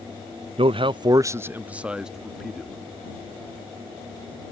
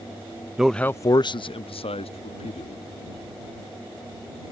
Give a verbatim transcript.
Note how force is emphasized repeatedly.